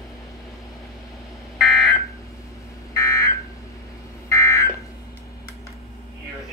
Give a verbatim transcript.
(no speech)